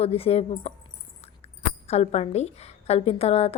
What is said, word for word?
కొద్దిసేపు కలపండి. కలిపిన తర్వాత